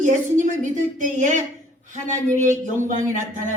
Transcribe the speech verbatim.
예수님을 믿을 때에 하나님의 영광이 나타나